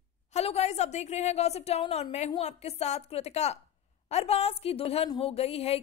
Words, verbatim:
Hello guys, आप देख रहे हैं गॉसिप टाउन और मैं हूं आपके साथ कृतिका। अरबाज की दुल्हन हो गई है